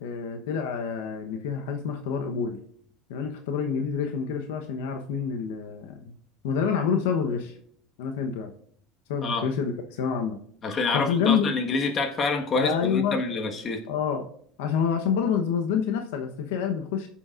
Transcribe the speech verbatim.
آه، طلع آه، ان فيها حاجه اسمها اختبار قبول. يعني اختبار انجليزي رخم كده شويه عشان يعرف مين ال هم تقريبا عملوه بسبب الغش. انا فهمت يعني بسبب الغش اه اللي في الثانويه العامه. عشان يعرفوا فكان انت اصلا جامد. الانجليزي بتاعك فعلا كويس ولا انت من ايوه. اللي غشيت. اه عشان عشان برضه ما تظلمش نفسك، اصل في عيال بتخش